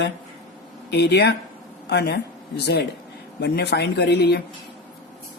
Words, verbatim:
Area અને Z બંને find કરી લઈએ.